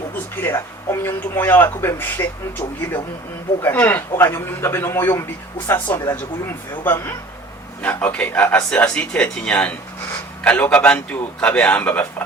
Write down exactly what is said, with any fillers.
ukuziphilela omnye umuntu umoya wakhe ube mhle umjongile umbuka nje okanye omnye umuntu abe nomoya ombi usasondela nje kuyumve uba na okay asithethe inyani kaloku abantu xa behamba